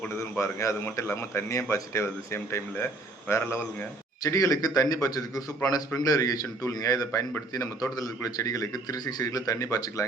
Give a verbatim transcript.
பண்ணுதுன்னு பாருங்கள். அது மட்டும் இல்லாமல் தண்ணியே பாய்ச்சிட்டே வருது சேம் டைமில். வேறு லெவலுங்க. செடிகளுக்கு தண்ணி பாய்ச்சதுக்கு சூப்பரான ஸ்ப்ரிங்க்லர் இரிகேஷன் டூலுங்க. இதை பயன்படுத்தி நம்ம தோட்டத்தில் இருக்கிற செடிகளுக்கு த்ரீ சிக்ஸ்டி டிகிரியில் தண்ணி பாய்ச்சிக்கலாம்.